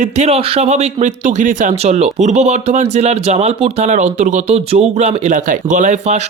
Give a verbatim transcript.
বৃদ্ধের অস্বাভাবিক মৃত্যু ঘিরে চাঞ্চল্য। পূর্ব বর্ধমান জেলার জামালপুর থানার অন্তর্গত জৌগ্রাম এলাকায় গলায় ফাঁস